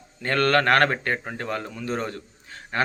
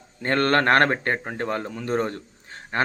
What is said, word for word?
నీళ్ళలో నానబెట్టేటువంటి వాళ్ళు ముందు రోజు